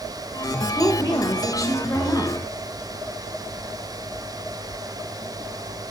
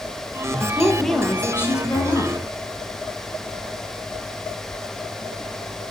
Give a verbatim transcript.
I can't realize that she's grown up.